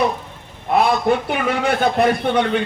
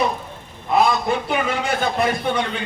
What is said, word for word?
ఆ గొంతులు నులిమేసే పరిస్థితులు